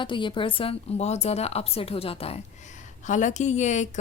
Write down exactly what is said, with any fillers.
तो ये पर्सन बहुत ज़्यादा अपसेट हो जाता है। हालांकि ये एक